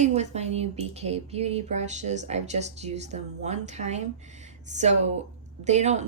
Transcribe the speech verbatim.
With my new B K Beauty brushes, I've just used them one time, so they don't